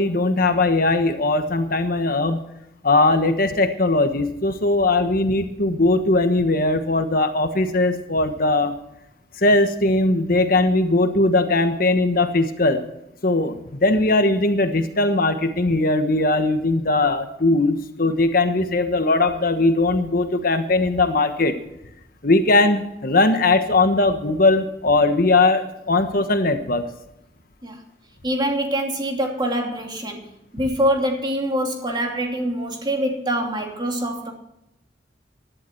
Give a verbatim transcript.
we don't have a AI or sometime a uh, latest technologies. So so uh, we need to go to anywhere for the offices for the sales team. They can we go to the campaign in the physical. So then we are using the digital marketing here. We are using the tools so they can be save the lot of the we don't go to campaign in the market. We can run ads on the Google or we are on social networks. Yeah, even we can see the collaboration. Before the team was collaborating mostly with the Microsoft